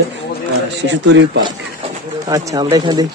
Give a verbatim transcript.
শিশু তৈরির পার্ক। আচ্ছা, আমরা এখানে